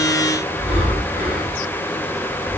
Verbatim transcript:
(no speech)